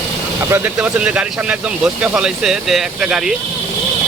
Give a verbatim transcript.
আপনারা দেখতে পাচ্ছেন যে গাড়ির সামনে একদম বসকে ফলাইছে যে একটা গাড়ি।